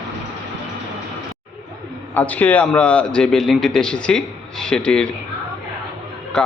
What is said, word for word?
আজকে আমরা যে বিল্ডিংটিতে এসেছি সেটির